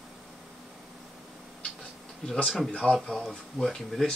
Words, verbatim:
you know, that's going to be the hard part of working with this.